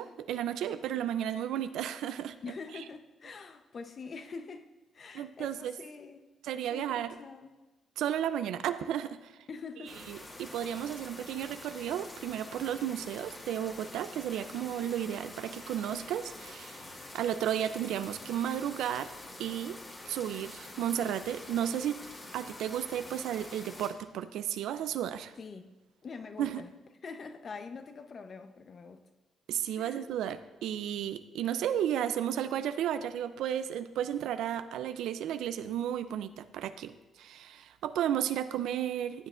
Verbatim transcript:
en la noche, pero la mañana es muy bonita. Pues sí, eso Entonces, sí, sería sí lo he viajar pensado. solo en la mañana. Y, y podríamos hacer un pequeño recorrido, primero por los museos de Bogotá, que sería como lo ideal para que conozcas. Al otro día tendríamos que madrugar y subir Monserrate. No sé si a ti te guste pues el, el deporte, porque si vas a sudar. Sí, me me gusta. Ahí no tengo problema porque me gusta. Sí vas a sudar. Y, y no sé, y hacemos algo allá arriba. Allá arriba puedes, puedes entrar a, a la iglesia. La iglesia es muy bonita. ¿Para qué? O podemos ir a comer